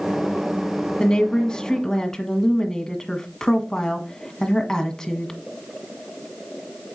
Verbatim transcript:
The neighboring street lantern illuminated her profile and her attitude.